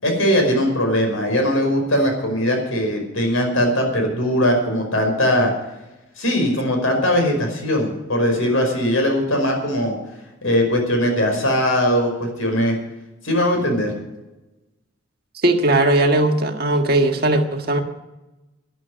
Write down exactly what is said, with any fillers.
Es que ella tiene un problema, a ella no le gustan las comidas que tengan tantas verduras, como tanta, sí, como tanta vegetación, por decirlo así. A ella le gusta más como eh, cuestiones de asado, cuestiones, sí me voy a entender. Sí, claro, ya le gusta. Ah, ok, o sea, le gusta.